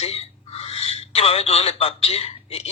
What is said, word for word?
kibabe donner les papiers et